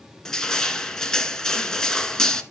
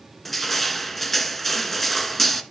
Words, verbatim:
(no speech)